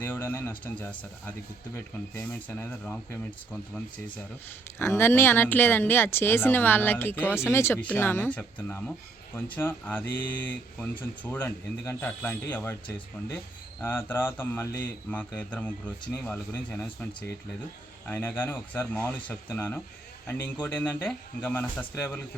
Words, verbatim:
దేవుడనే నష్టం చేస్తారు, అది గుర్తుపెట్టుకోండి. పేమెంట్స్ అనేది రాంగ్ పేమెంట్స్ కొంతమంది చేశారు, అందరినీ అనట్లేదండి, అది చేసిన వాళ్ళకి కోసమే చెప్తున్నాము చెప్తున్నాము కొంచెం అది కొంచెం చూడండి, ఎందుకంటే అట్లాంటివి అవాయిడ్ చేసుకోండి. తర్వాత మళ్ళీ మాకు ఇద్దరు ముగ్గురు వచ్చినాయి, వాళ్ళ గురించి అనౌన్స్మెంట్ చేయట్లేదు, అయినా కానీ ఒకసారి మామూలుగా చెప్తున్నాను. అండ్ ఇంకోటి ఏంటంటే ఇంకా మన సబ్స్క్రైబర్లకి